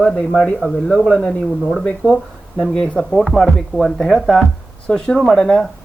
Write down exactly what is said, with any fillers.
ದಯಮಾಡಿ ಅವೆಲ್ಲವುಗಳನ್ನು ನೀವು ನೋಡಬೇಕು, ನಮಗೆ ಸಪೋರ್ಟ್ ಮಾಡಬೇಕು ಅಂತ ಹೇಳ್ತಾ ಸೊ ಶುರು ಮಾಡೋಣ.